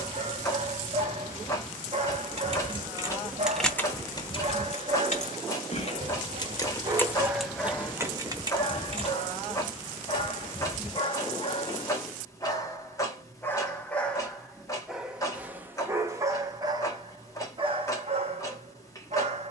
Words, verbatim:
(no speech)